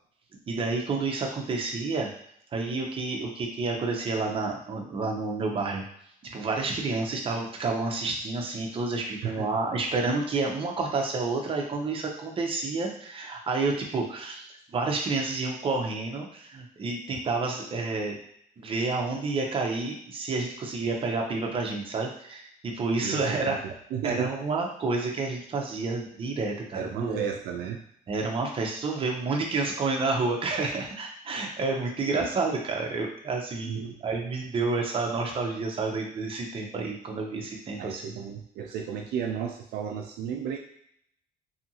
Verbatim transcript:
E daí quando isso acontecia, aí o que o que que acontecia lá na lá no meu bairro? Tipo, várias crianças estavam ficavam assistindo, assim, todas as pipas lá, esperando que uma cortasse a outra, aí quando isso acontecia, aí eu, tipo, várias crianças iam correndo e tentava eh, ver aonde ia cair, se a gente conseguia pegar a pipa pra gente, sabe? Tipo, isso era era uma coisa que a gente fazia direto, Era cara, uma direto. festa, né? Era uma festa, tu vê um monte de criança correndo na rua, cara. É muito engraçado, cara. Eu, assim, aí me deu essa nostalgia, sabe, desse tempo aí, quando eu vi esse tempo Aí assim também. eu sei como é que é. Nossa, falando assim, lembrei